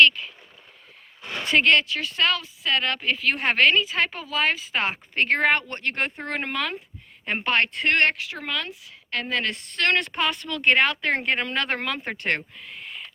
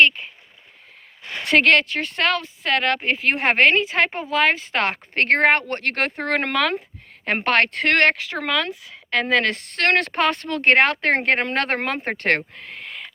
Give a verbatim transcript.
to get yourselves set up. If you have any type of livestock, figure out what you go through in a month and buy two extra months, and then as soon as possible get out there and get another month or two.